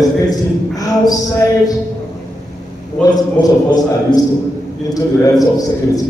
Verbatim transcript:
expecting outside what most of us are used to into the realms of security.